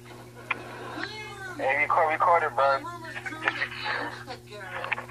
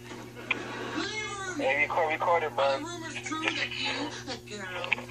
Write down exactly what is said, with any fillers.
Yeah, you call recorder, bud.